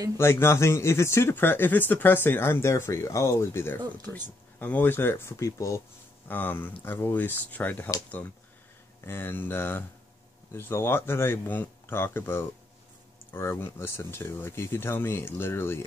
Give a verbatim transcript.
Like nothing. If it's too depre if it's depressing, I'm there for you. I'll always be there for oh, the person. I'm always there for people. Um, I've always tried to help them, and uh, there's a lot that I won't talk about or I won't listen to. Like you can tell me literally